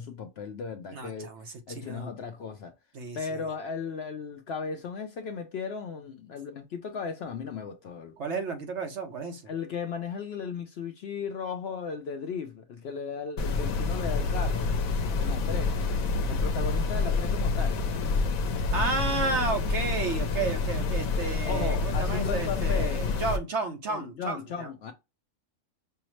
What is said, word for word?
su papel de verdad No, que chavo, ese el chino es chino. otra cosa. Sí, Pero sí. el, el cabezón ese que metieron, el blanquito cabezón, a mí no me gustó. El, ¿Cuál es el blanquito cabezón? ¿Cuál es ese? el que maneja el, el Mitsubishi rojo, el de Drift, el que le da el, el que el chino le da el carro, en la tres, el protagonista de la tres como tal. Ah, ok, ok, ok, ok. Este, Ojo, ¿cómo se llama haciendo ese? esta Este, fe. Chong, Chong, Chong, Chong, Chong, se Chong. llama.